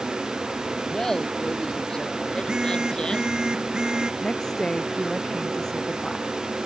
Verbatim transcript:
Well, ladies and gentlemen, and again, Next day, Fila came to say goodbye.